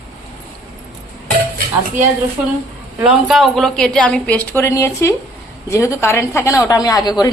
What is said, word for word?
আর পেঁয়াজ রসুন লঙ্কা ওগুলো কেটে আমি পেস্ট করে নিয়েছি, যেহেতু কারেন্ট থাকে না ওটা আমি আগে করে